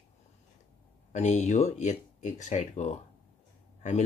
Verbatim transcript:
अनि यो एक एक साइडको हामी